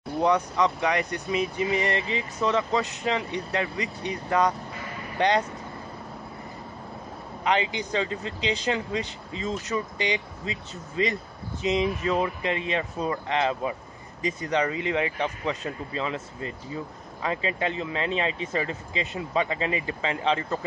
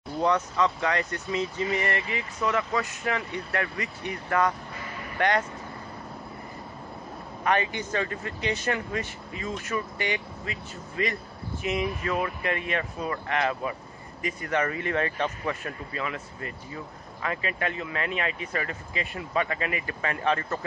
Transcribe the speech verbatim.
What's up guys, it's me Jimmy A Geek. So the question is that which is the best I T certification which you should take, which will change your career forever? This is a really very tough question, to be honest with you. I can tell you many I T certification, but again it depends. Are you talking